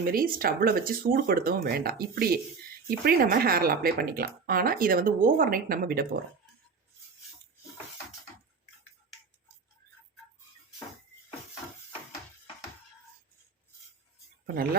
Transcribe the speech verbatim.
இதுமாரி ஸ்டவ்வில் வச்சு சூடுபடுத்தவும் வேண்டாம். இப்படியே இப்படி நம்ம ஹேரில் அப்ளை பண்ணிக்கலாம். ஆனால் இதை வந்து ஓவர் நைட் நம்ம விட போகிறோம். இப்போ நல்லா